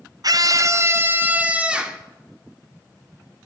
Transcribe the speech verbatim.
(no speech)